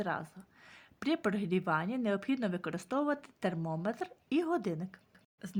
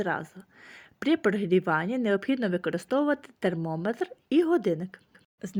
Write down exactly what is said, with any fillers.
Зразу. При прогріванні необхідно використовувати термометр і годинник.